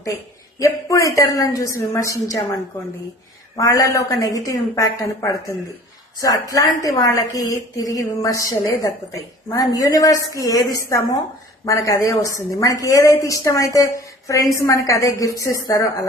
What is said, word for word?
అంటే ఎప్పుడు ఇతరులను చూసి విమర్శించామనుకోండి వాళ్ళలో ఒక నెగిటివ్ ఇంపాక్ట్ అని పడుతుంది. సో అట్లాంటి వాళ్ళకి తిరిగి విమర్శలే దక్కుతాయి. మనం యూనివర్స్ కి ఏది ఇస్తామో మనకు అదే వస్తుంది. మనకి ఏదైతే ఇష్టమైతే ఫ్రెండ్స్ మనకు అదే గిఫ్ట్స్ ఇస్తారో అలా